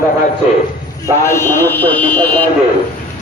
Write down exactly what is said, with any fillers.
দেখাচ্ছে, তাই সমস্ত কৃষকদের